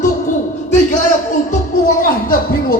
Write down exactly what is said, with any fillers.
untukku, tiga ayat untukmu wahai Nabi Nuh.